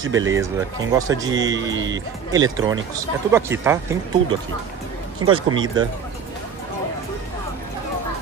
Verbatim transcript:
de beleza, quem gosta de eletrônicos, é tudo aqui, tá? Tem tudo aqui. Quem gosta de comida,